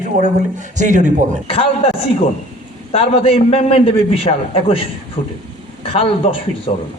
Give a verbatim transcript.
পরে বলি সেইটারই পড়বে। খালটা চিকন, তার মধ্যে এম্বাংমেন্ট দেবে বিশাল একুশ ফুটে, খাল দশ ফিট চড়ো না।